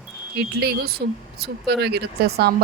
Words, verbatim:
ಇಡ್ಲಿಗೂ soup ಸೂಪರಾಗಿರುತ್ತೆ sambar